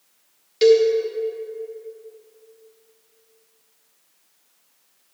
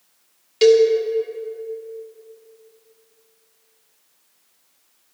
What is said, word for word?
(no speech)